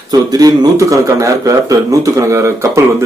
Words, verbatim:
so திடீர்னு நூத்துக்கணக்கான aircraft நூத்துக்கணக்கான கப்பல் வந்து